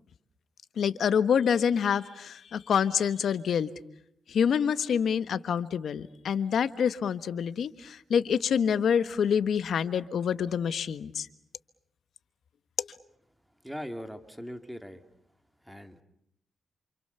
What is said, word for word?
Like a robot doesn't have a conscience or guilt. Human must remain accountable, and that responsibility, like it should never fully be handed over to the machines. Yeah, you are absolutely right. And